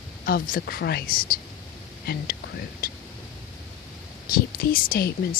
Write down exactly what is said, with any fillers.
of the Christ." End quote. Keep these statements